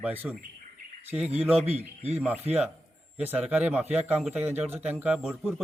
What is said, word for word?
बायसून ही lobby ही mafia हे सरकार हे माफियाक काम करता त्यांच्याकडचं त्यांना भरपूर